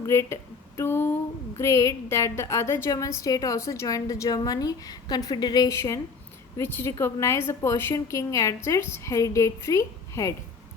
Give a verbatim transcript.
great too great that the other German state also joined the Germany Confederation, which recognized the Prussian king as its hereditary head.